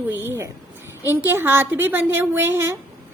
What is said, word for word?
हुई है। इनके हाथ भी बंधे हुए हैं